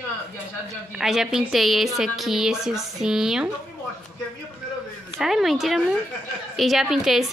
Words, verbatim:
Aí já pintei esse aqui, esse ursinho. Sai, mãe, tira a mão. E já pintei esse